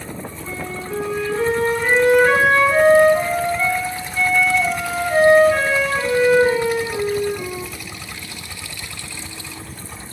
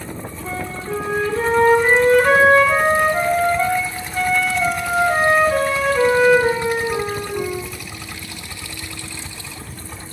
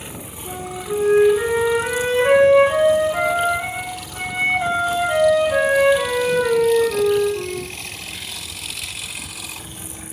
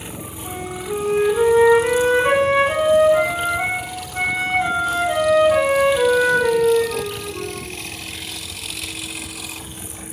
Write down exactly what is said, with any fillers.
(no speech)